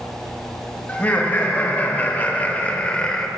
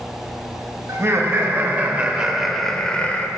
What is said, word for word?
(no speech)